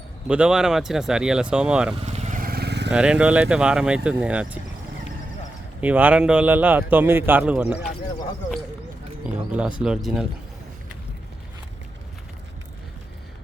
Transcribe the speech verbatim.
బుధవారం వచ్చిన సార్, ఇలా సోమవారం. రెండు రోజులు అయితే వారం అవుతుంది నేను వచ్చి. ఈ వారం రోజులలో తొమ్మిది కార్లు కొన్నా. గ్లాసులు ఒరిజినల్.